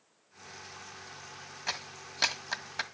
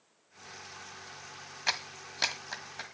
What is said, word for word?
(no speech)